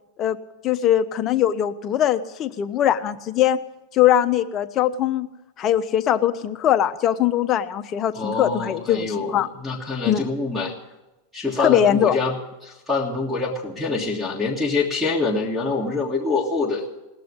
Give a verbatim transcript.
呃，就是可能有有毒的气体污染了，直接就让那个交通还有学校都停课了，交通中断，然后学校停课，都还有哦，这种情哎呦，况。那看来这个嗯。雾霾是发特别严重。展中国家发展中国家普遍的现象，连这些偏远的原来我们认为落后的